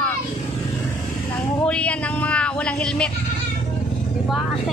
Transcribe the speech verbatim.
Nanghuhuli yan ng mga walang helmet. Diba?